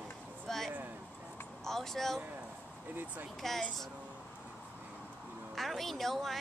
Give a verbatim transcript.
but yeah. also yeah. And it's like because and, and, you know, I don't really know why